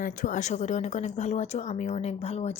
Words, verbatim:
আছো আশা করি অনেক অনেক ভালো আছো, আমিও অনেক ভালো আছি।